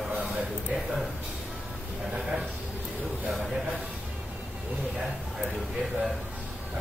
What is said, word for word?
orang graduator, karena kan di situ utamanya kan ini kan graduator.